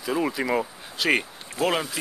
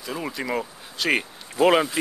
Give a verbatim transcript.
L'ultimo, sì, volantino.